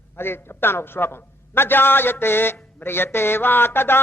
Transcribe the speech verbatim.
అది చెప్తాను ఒక శ్లోకం. న జాయతే మ్రియతే వా కదా